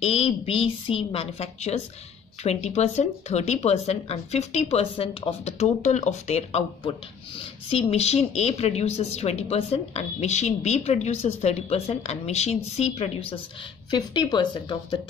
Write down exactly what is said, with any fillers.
A, B, C manufactures twenty percent, thirty percent and fifty percent of the total of their output. See, machine A produces twenty percent and machine B produces thirty percent and machine C produces fifty percent of the